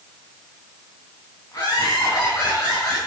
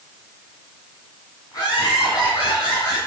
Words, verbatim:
(no speech)